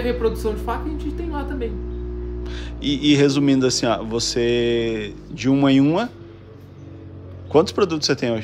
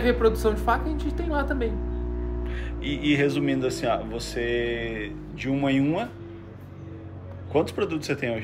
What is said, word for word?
reprodução de faca, a gente tem lá também. E, e resumindo assim, ó, você de uma em uma, quantos produtos você tem hoje?